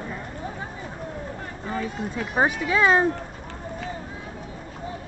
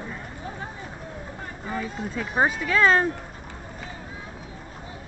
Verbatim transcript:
Oh, he's going to take first again.